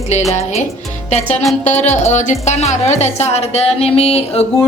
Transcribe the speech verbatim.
घेतलेला आहे. त्याच्यानंतर जितका नारळ त्याच्या अर्ध्याने मी गुळ